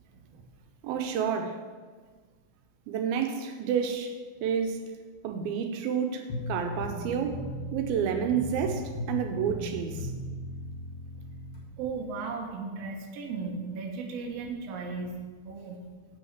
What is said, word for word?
Oh, sure. The next dish is a beetroot carpaccio with lemon zest and the goat cheese. Oh wow, interesting. Vegetarian choice. Oh.